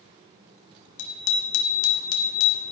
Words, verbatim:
(no speech)